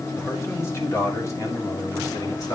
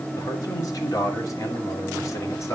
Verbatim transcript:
Artyom's two daughters and their mother were sitting